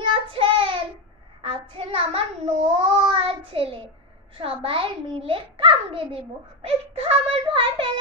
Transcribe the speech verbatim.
আছেন আছেন আমার নয় ছেলে, সবাই মিলে কামড়ে দেব। মিথ্যা আমার ভয় পেলে